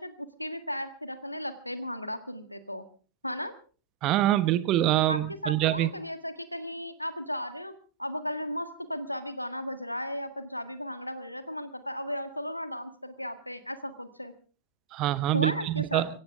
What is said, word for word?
फिर उसके भी पैर थिरकने लगते हैं भांगड़ा सुनते तो, है ना? हाँ हाँ बिल्कुल अ, आपके साथ हुआ पंजाबी। है कभी ऐसा कि कहीं आप जा रहे हो, अब घर में मस्त पंजाबी गाना बज रहा है या पंजाबी भांगड़ा बज रहा है तो मन करता है अब यार चलो ना डांस करके आते हैं, ऐसा कुछ? हाँ हाँ बिल्कुल ऐसा।